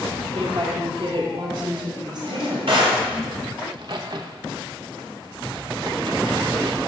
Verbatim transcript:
If I consider it one, two, three,